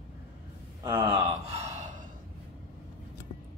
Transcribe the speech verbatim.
Uh,